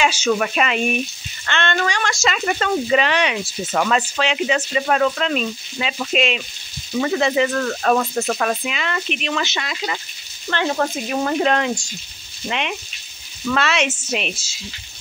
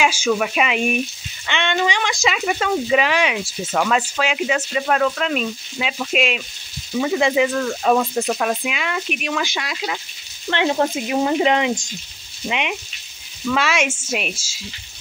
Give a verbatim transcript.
a chuva cair. Ah, não é uma chácara tão grande, pessoal, mas foi a que Deus preparou para mim, né? Porque muitas das vezes algumas pessoas falam assim, ah, queria uma chácara, mas não conseguiu uma grande, né? Mas, gente,